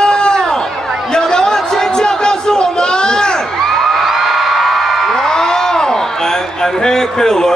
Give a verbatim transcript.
有的话尖叫告诉我们。哇！俺俺迄克鲁。